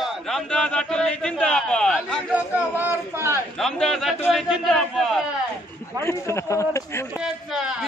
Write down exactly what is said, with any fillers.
रामदास आठवले जिंदाबाद, रामदास आठवले जिंदाबाद।